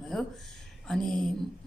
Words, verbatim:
भयो। अनि